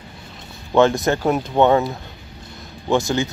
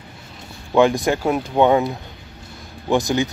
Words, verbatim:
while the second one was a little